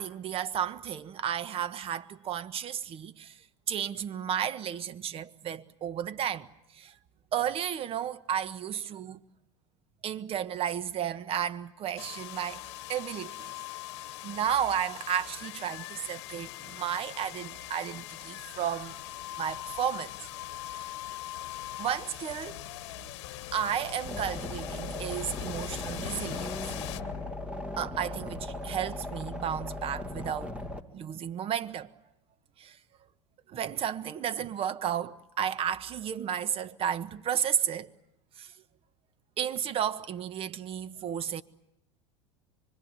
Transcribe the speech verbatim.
think they are something I have had to consciously change my relationship with over the time. Earlier, you know, I used to internalize them and question my abilities. Now I'm actually trying to separate my ident- identity from my performance. One skill I am cultivating is emotional resilience. Uh, I think which helps me bounce back without losing momentum. When something doesn't work out, I actually give myself time to process it instead of immediately forcing.